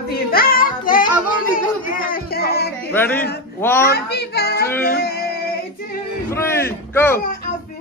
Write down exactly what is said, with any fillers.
Happy birthday! I've only got the Ready? One, two, three, go!